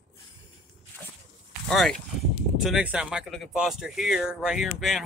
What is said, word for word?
All right, until next time, Michael Lincoln Foster here, right here in Van